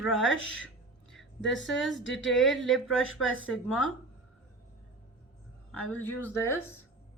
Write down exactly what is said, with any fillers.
brush. This is Detail Lip Brush by Sigma. I will use this.